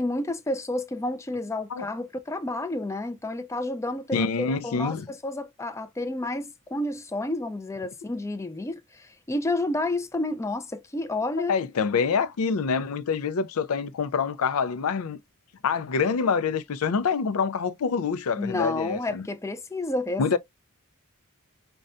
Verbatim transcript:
muitas pessoas que vão utilizar o carro para o trabalho, né? Então ele está ajudando, tem- Sim, querendo ou não, as sim. pessoas a, a- a terem mais condições, vamos dizer assim, de ir e vir, e de ajudar isso também. Nossa, que olha, É, e também é aquilo, né? Muitas vezes a pessoa está indo comprar um carro ali, mas a grande maioria das pessoas não está indo comprar um carro por luxo, a verdade é não, é essa, né? porque precisa. Muita,